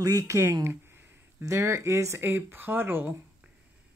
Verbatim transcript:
leaking. There is a puddle